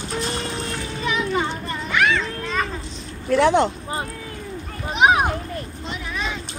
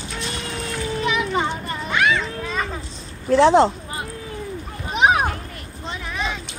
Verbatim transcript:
Cuidado.